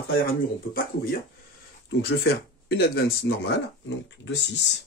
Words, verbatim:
à travers un mur, on ne peut pas courir. Donc je vais faire une advance normale, donc de six.